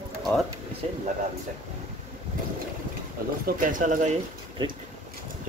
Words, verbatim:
और इसे लगा भी सकते हैं। और दोस्तों कैसा लगा ये ट्रिक?